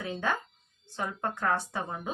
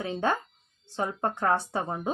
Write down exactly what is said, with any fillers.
ಅದರಿಂದ ಸ್ವಲ್ಪ ಕ್ರಾಸ್ ತಗೊಂಡು